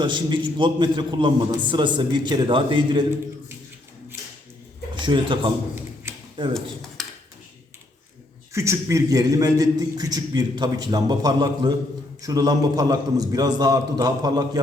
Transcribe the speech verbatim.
Şimdi hiç voltmetre kullanmadan sırasıyla bir kere daha değdirelim. Şöyle takalım. Evet. Küçük bir gerilim elde ettik. Küçük bir tabii ki lamba parlaklığı. Şurada lamba parlaklığımız biraz daha arttı. Daha parlak